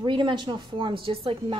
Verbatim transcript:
three-dimensional forms, just like